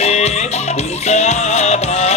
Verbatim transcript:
तुमचा